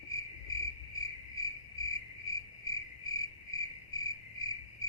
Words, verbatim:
(no speech)